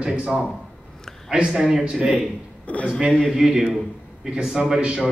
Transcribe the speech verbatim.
takes all. I stand here today, as many of you do, because somebody showed